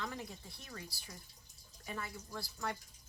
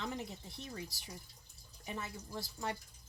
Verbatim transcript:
I'm going to get the He Reads Truth. And I was, my